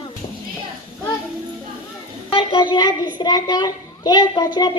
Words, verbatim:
कचरा दुसरा तर ते कचरा